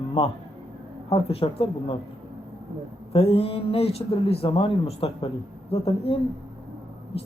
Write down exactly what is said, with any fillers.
Ma. Harf-i şartlar bunlardır. Evet. Fe in ne içindir li zamanil mustakbeli. Zaten in